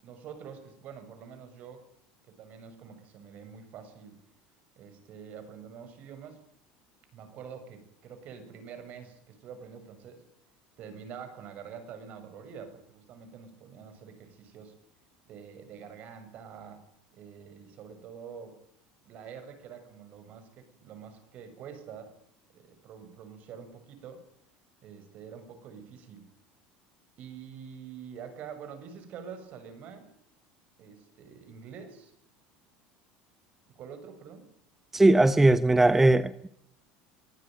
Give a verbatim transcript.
nosotros, bueno, por lo menos yo, que también no es como que se me dé muy fácil este, aprender nuevos idiomas, me acuerdo que creo que el primer mes que estuve aprendiendo francés terminaba con la garganta bien adolorida, porque justamente nos ponían a hacer ejercicios de, de garganta eh, y sobre todo la R, que era como lo más que, lo más que cuesta eh, pronunciar un poquito, este, era un poco difícil. Y acá, bueno, dices que hablas alemán, este, inglés, ¿cuál otro, perdón? Sí, así es. Mira, eh,